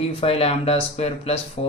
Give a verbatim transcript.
three five lambda square plus four